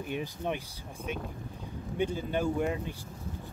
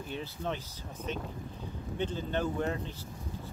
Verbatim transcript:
It's nice, I think. Middle of nowhere, nice